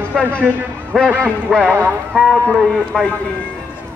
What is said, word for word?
Suspension working well, hardly making